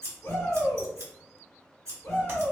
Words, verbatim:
Woo! Woo!